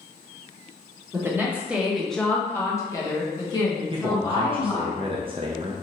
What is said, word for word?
But the next day they jogged on together again until by and by.